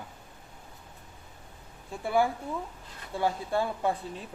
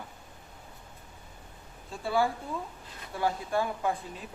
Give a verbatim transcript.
Setelah itu, setelah kita lepas ini